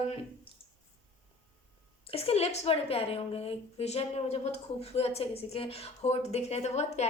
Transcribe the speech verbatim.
इसके लिप्स बड़े प्यारे होंगे। एक विजन में मुझे बहुत खूबसूरत से किसी के होठ दिख रहे थे, बहुत प्यारे